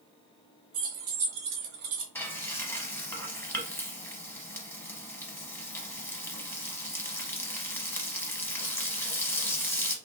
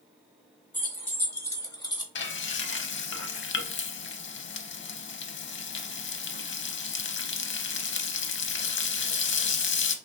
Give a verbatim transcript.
(no speech)